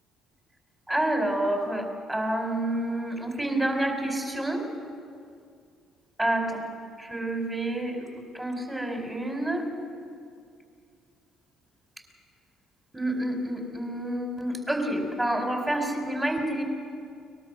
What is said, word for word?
Alors, euh, on fait une dernière question. Attends, je vais penser à une. Hum, hum, hum, hum. Ok, ben, on va faire cinéma et télé.